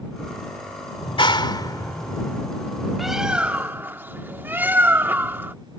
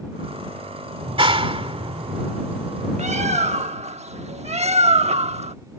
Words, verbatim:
(no speech)